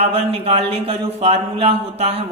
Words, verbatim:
बराबर निकालने का जो फार्मूला होता है